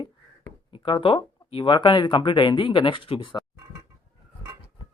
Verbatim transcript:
ఇక్కడతో ఈ వర్క్ అనేది కంప్లీట్ అయింది. ఇంకా నెక్స్ట్ చూపిస్తాను.